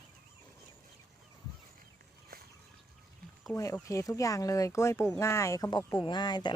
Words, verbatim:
กล้วยโอเคทุกอย่างเลยกล้วยปลูกง่ายเขาบอกปลูกง่ายแต่